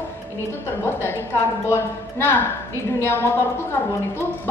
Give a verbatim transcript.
Ini tuh terbuat dari karbon. Nah, di dunia motor tuh karbon itu